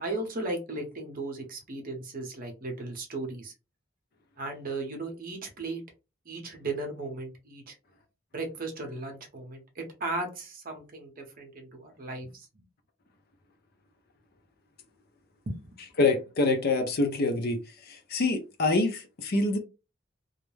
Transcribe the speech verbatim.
I also like collecting those experiences like little stories. And uh, you know, each plate, each dinner moment, each breakfast or lunch moment, it adds something different into our lives. Correct, correct. I absolutely agree. See, I f- feel